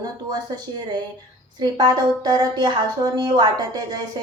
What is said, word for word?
न तू असं शिरे श्रीपाद उत्तर ती हसोनी वाटते जैसे